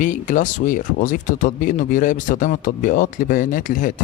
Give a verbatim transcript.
بجلاسوير. وظيفة التطبيق انه بيراقب استخدام التطبيقات لبيانات الهاتف.